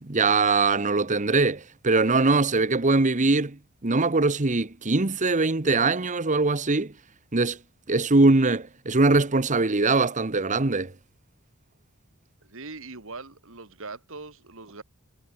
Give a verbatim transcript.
ya no lo tendré. Pero no, no, se ve que pueden vivir, no me acuerdo si quince veinte años o algo así. Entonces, es un, es una responsabilidad bastante grande. Sí, igual los gatos, los gatos.